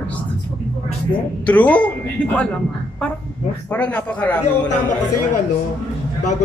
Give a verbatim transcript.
True? Hindi ko alam. Parang, parang napakarami mo naman. Kasi yung ano, bago